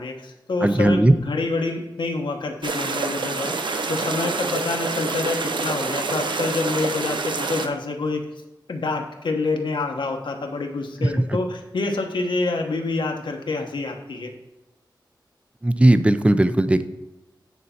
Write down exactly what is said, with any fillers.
तो हाँ उस जी, हाँ समय जी। घड़ी-वड़ी नहीं हुआ करती थी हम लोगों के घर, तो समय का पता नहीं चलता था कितना हो गया। तो अक्सर जब लेट हो जाते थे तो घर से कोई डाँट के लेने आ रहा होता था बड़े गुस्से में। तो ये सब चीज़ें अभी भी याद करके हँसी आती है। जी, बिल्कुल, बिल्कुल। देख